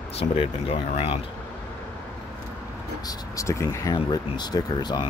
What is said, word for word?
somebody had been going around sticking handwritten stickers on